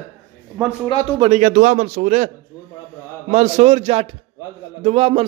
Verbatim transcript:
मंसूरा तू बनी गया दुआ मंसूर मंसूर जट दुआ